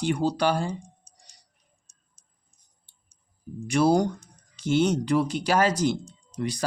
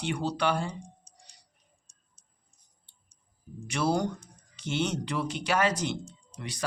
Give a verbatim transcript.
व्यक्ति होता है जो कि जो कि क्या है जी, विषाक्त